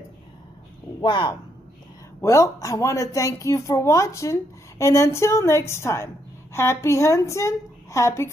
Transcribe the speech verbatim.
Wow. Well, I want to thank you for watching. And until next time, happy hunting, happy